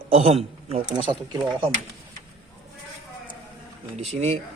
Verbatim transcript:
ohm, nol koma satu kilo ohm. Nah, di sini